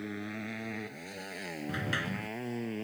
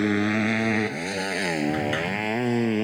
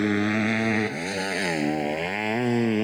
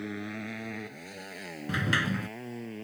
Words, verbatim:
(no speech)